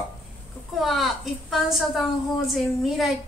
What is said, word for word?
ここは一般社団法人未来